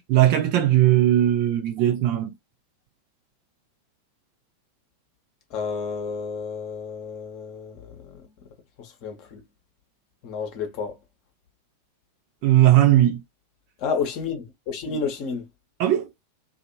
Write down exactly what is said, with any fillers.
La capitale du, du Vietnam. Euh... Je m'en souviens plus. Non, je l'ai pas. La Hanoi. Ah, Ho Chi Minh. Ho Chi Minh, Ho Chi Minh. Ah oui?